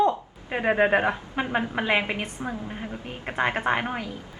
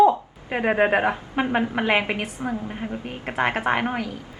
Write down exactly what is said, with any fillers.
เดี๋ยวเดี๋ยวเดี๋ยวมันมันมันแรงไปนิดนึงนะคะพี่กระจายกระจายหน่อย